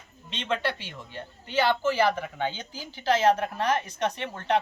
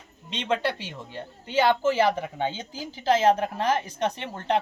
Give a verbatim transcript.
B बट्टा P हो गया। तो ये आपको याद रखना है, ये तीन थीटा याद रखना है, इसका सेम उल्टा